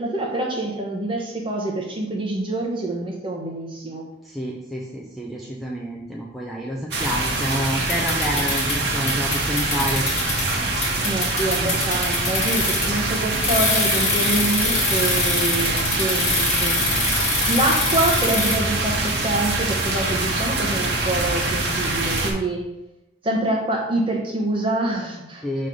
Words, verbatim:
Allora però c'entrano diverse cose per cinque dieci giorni, secondo me stiamo benissimo. Sì, sì, sì, sì, decisamente, ma poi dai, lo sappiamo, siamo terra a terra, insomma, ce la possiamo fare. No, sì, abbastanza, quindi se ti manca qualcosa, le contieni e sì. L'acqua però bisogna farlo sempre perché dopo giustamente sono un po' sensibile, quindi sempre acqua iperchiusa. Sì.